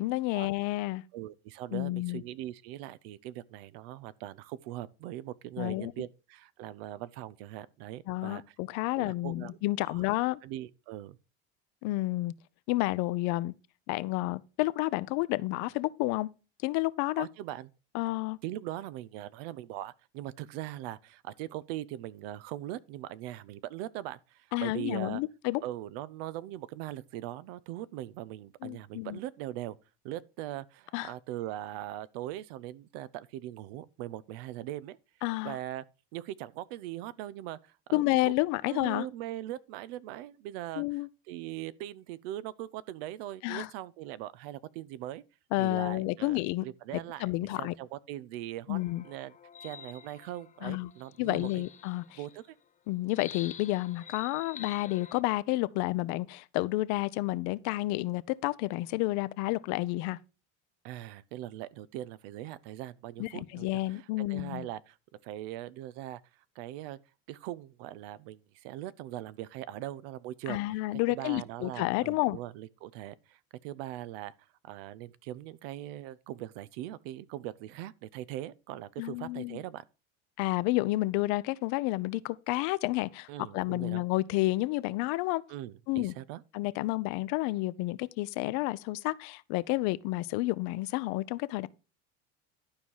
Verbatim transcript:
đó Đó. nha. Ừ, thì sau đó mình suy Ừm. nghĩ đi suy nghĩ lại thì cái việc này nó hoàn toàn là không phù hợp với một cái người nhân Đấy. viên làm, ờ, văn phòng chẳng hạn. Đấy, Đó, và cũng khá cũng là là cố gắng nghiêm bỏ trọng đó. nó đi. Ừ. Ừm, nhưng mà rồi, ờ, bạn, ờ, cái lúc đó bạn có quyết định bỏ Facebook luôn hông? Chính cái lúc đó đó. Có chứ bạn. Ờ. Chính lúc đó là mình, ờ, nói là mình bỏ, nhưng mà thực ra là ở trên công ty thì mình, ờ, không lướt, nhưng mà ở nhà mình vẫn lướt đó bạn. À, Bởi ở vì, nhà vẫn ờ, lướt Facebook. ừ, nó nó giống như một cái ma lực gì đó nó thu hút mình và mình ở Ừm, nhà mình vẫn ừm. lướt đều đều, lướt, ơ, À. ờ, từ, à, tối xong đến t tận khi đi ngủ, mười một mười hai giờ đêm ấy. À. Và nhiều khi chẳng có cái gì hot đâu nhưng mà, Cứ ờ, mê lướt cũng mãi thôi hả? cứ mê lướt mãi, lướt mãi. Bây giờ Ừm. thì tin thì cứ nó cứ có từng đấy thôi, lướt xong thì lại bảo hay là có tin gì mới, Ờ, thì lại, lại cứ ờ, nghiện, lại refresh cứ cầm lại điện để xem thoại. xem có tin gì hot, Ừm. ơ, trend ngày hôm nay không. Ờ, Ấy, nó như như vậy một cái thì ờ, vô thức ấy. ừm, như vậy thì bây giờ mà có ba điều, có ba cái luật lệ mà bạn tự đưa ra cho mình để cai nghiện, ờ, TikTok thì bạn sẽ đưa ra ba luật lệ gì ha? À, cái luật lệ đầu tiên là phải giới hạn thời gian bao nhiêu Giới hạn phút thời thôi nhá. gian, Cái thứ hai ừm. là là phải, ờ, đưa ra cái, ơ, cái khung, gọi là, mình sẽ lướt trong giờ làm việc hay ở đâu, đó là môi trường. À, Cái đưa thứ ra cái lịch ba đó cụ là thể, đúng ừ, hông? đúng rồi, lịch cụ thể. Cái thứ ba là, à, nên kiếm những cái, ơ, công việc giải trí hoặc cái công việc gì khác để thay thế, gọi là, cái phương pháp thay thế đó bạn. À, ví dụ như mình đưa ra các phương pháp như là mình đi câu cá chẳng hạn, hoặc Ừm, là đúng rồi mình, ờ, đó. ngồi thiền giống như bạn nói, đúng hông? Ừm, Ừm, chính xác đó. hôm nay cảm ơn bạn rất là nhiều về những cái chia sẻ rất là sâu sắc về cái việc mà sử dụng mạng xã hội trong cái thời đại